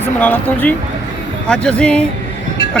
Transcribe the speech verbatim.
ਸਮਰਾਲਾ ਤੋਂ ਜੀ ਅੱਜ ਅਸੀਂ